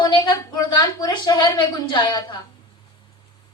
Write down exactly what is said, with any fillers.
होने का गुणगान पूरे शहर में गुंजाया था।